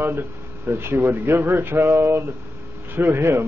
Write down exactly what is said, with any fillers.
that she would give her child to him.